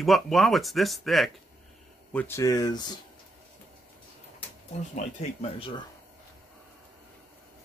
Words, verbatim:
Well, while it's this thick, which is, where's my tape measure?